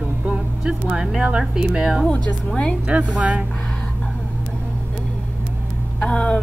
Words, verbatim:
Boom, boom. Just one, male or female? Oh, just one? Just one. Um.